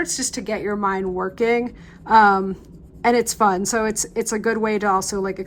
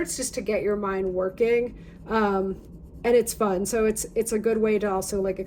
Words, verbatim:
It's just to get your mind working, um, and it's fun. So it's it's a good way to also like